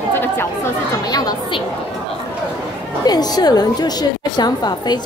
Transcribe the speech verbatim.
这个角色是怎么样的性格？变色人就是他想法非常